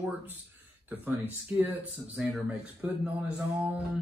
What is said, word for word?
shorts to funny skits. Xander makes pudding on his own.